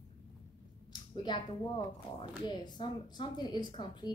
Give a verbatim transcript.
We got the World card. Yes, some something is complete.